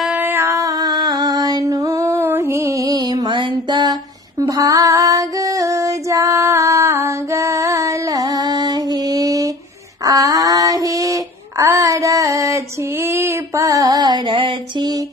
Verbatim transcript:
हेमंत भाग जागल हे आहे अरछी परछी